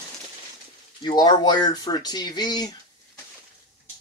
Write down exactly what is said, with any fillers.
You are wired for a T V.